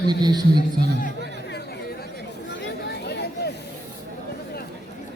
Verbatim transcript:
Vacation with Sana.